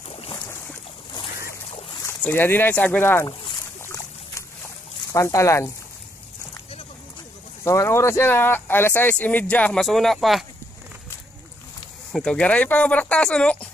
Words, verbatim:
So jadi na sagutan. Pantalan. So ang oras yan ha, alas sais imidya, masuna pa. Ito garay pa nga baraktaso no.